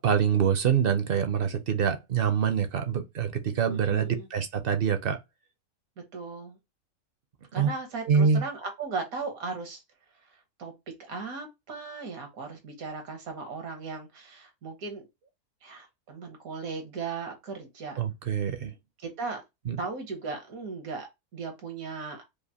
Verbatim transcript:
Paling bosen dan kayak merasa tidak nyaman ya, Kak, be eee, ketika berada di Mhm. pesta tadi ya, Kak? Betul. Karena saya terus Oke. terang aku nggak tahu harus topik apa ya aku harus bicarakan sama orang yang mungkin ya teman, kolega, kerja. Oke. Kita Mhm. tahu juga enggak dia punya